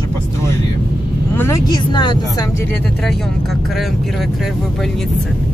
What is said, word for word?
Построили. Многие знают, да, на самом деле, этот район как район первой краевой больницы.